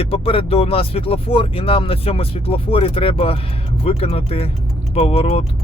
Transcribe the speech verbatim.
Попереду у нас світлофор, і нам на цьому світлофорі треба виконати поворот